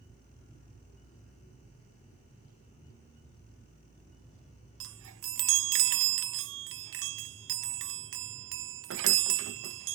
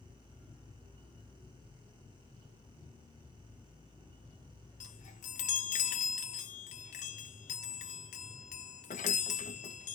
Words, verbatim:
(no speech)